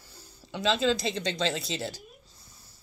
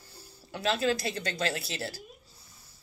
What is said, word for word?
I'm not going to take a big bite like he did.